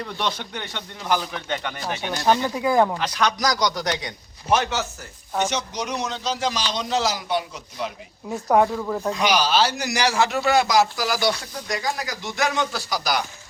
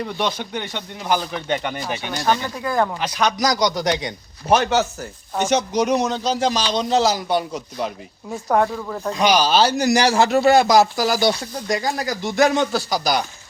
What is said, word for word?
দর্শকদের এসব জিনিস ভালো করে দেখান, এই দেখেন সামনে থেকে এমন আর সাধনা কত দেখেন, ভয় পাচ্ছে এসব গরু মনে করেন যে মা বোনরা লালন পালন করতে পারবি, নিচ হাঁটুর উপরে থাকবে। হ্যাঁ আর নেজ হাঁটুর উপরে বাটতলা দর্শকদের দেখান না দুধের মতো সাদা,